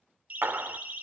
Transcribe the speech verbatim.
(no speech)